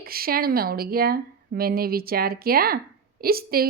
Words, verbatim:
एक क्षण में उड़ गया। मैंने विचार किया, इस